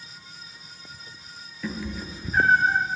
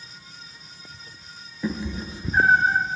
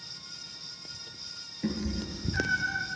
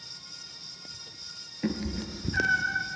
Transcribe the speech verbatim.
(no speech)